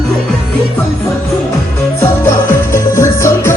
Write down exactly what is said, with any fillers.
(no speech)